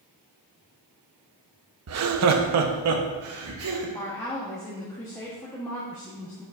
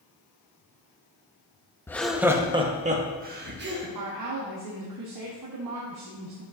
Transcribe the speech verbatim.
Our allies in the crusade for democracy